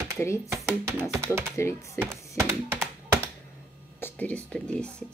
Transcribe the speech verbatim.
тридцать на сто тридцать семь, четыреста десять.